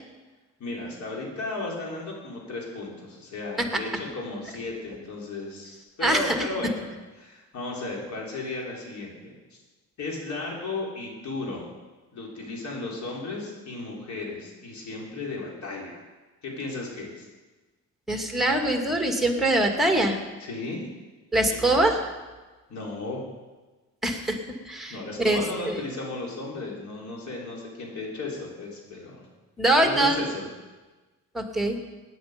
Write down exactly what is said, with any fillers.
Mira, hasta ahorita vas ganando como tres puntos, o sea, de hecho como siete, entonces, pero, pero bueno, vamos a ver, ¿cuál sería la siguiente? Es largo y duro, lo utilizan los hombres y mujeres, y siempre de batalla. ¿Qué piensas que es? Es largo y duro y siempre de batalla. ¿Sí? ¿La escoba? No, no, la escoba no la Este. utilizamos los hombres, no, no sé, no sé quién te ha dicho eso, pues, pero, No, pero no es no. eso. Ok.